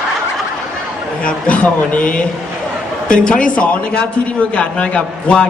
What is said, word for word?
นะครับก็วันนี้เป็นครั้งที่สองนะครับที่ได้มีโอกาสมากับวา